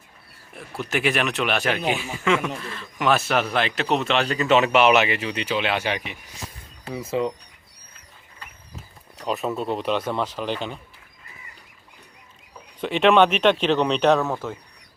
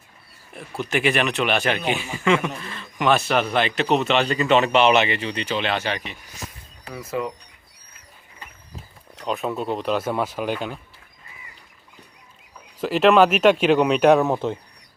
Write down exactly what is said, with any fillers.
কোত্থেকে যেন চলে আসে আর কি। মাশাআল্লাহ, একটা কবুতর আসলে কিন্তু অনেক ভালো লাগে যদি চলে আসে আর কি। সো অসংখ্য কবুতর আছে মাশাআল্লাহ এখানে। সো এটার মাদিটা কীরকম? এটার মতোই